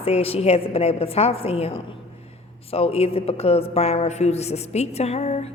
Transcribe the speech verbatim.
said she hasn't been able to talk to him. So is it because Brian refuses to speak to her?